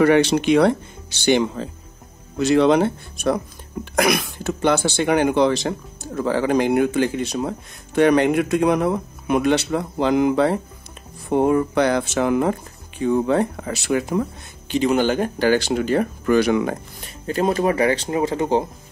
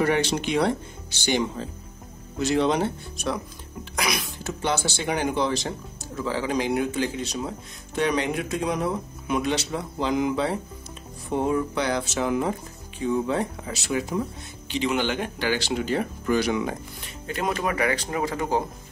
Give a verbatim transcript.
direction কি হয় same হয় বুজি পাবা না সো এটো প্লাস আছে কাৰণ এনেকুৱা হৈছে ৰবা আগতে ম্যাগনিটিউডটো লিখি দিছো মই তো ইয়াৰ ম্যাগনিটিউডটো কিমান হ'ব মডুলাস লোৱা one by four pi epsilon naught q by r square তোমাৰ কি দিব না লাগে ডাইৰেকশ্যনটো দিয়াৰ প্ৰয়োজন নাই এতিয়া মই তোমাৰ ডাইৰেকশ্যনৰ কথাটো কওঁ